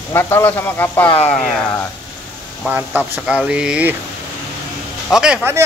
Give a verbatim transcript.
Masalah sama kapal. Iya. Mantap sekali. Oke, Fani,